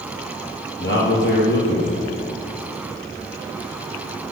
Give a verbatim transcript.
Not what they were looking for.